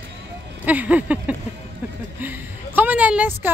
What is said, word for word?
Come on then, let's go.